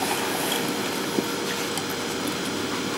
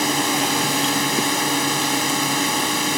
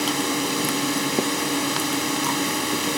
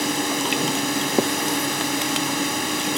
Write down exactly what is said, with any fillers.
(no speech)